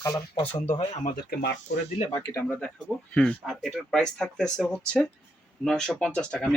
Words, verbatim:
Colour পছন্দ হয় আমাদেরকে মার্ক করে দিলে বাকিটা আমরা দেখাবো। আর এটার প্রাইস থাকতেছে হচ্ছে নয়শো পঞ্চাশ টাকা। আমি